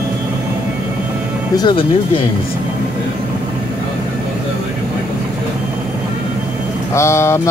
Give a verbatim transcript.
These are the new games. Uh, I'm not